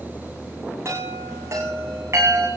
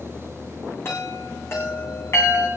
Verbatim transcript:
(no speech)